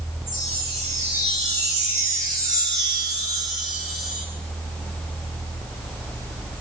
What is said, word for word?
(no speech)